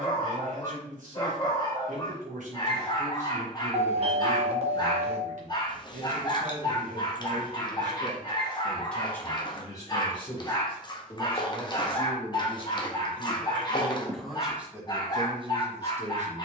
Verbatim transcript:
and as with safety, get a good portion to the fruits you have given the wisdom and integrity, and to the time that you have devoted to the respect and attachment of his fellow citizens. Perhaps that's the zeal and the discipline of the people, when they are conscious that their advantages with the stage and